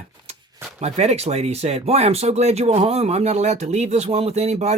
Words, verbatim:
my FedEx lady said, boy, I'm so glad you were home. I'm not allowed to leave this one with anybody.